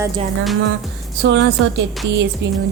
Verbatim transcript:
ਜਨਮ ਸੋਲਾਂ ਸੌ ਤੇਤੀ ਈਸਵੀ ਨੂੰ